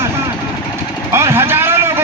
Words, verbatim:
और हजारों लोग